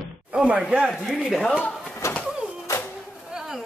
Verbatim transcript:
Oh my God, do you need help?